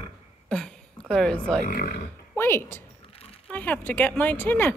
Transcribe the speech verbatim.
Claire is like, wait, I have to get my dinner.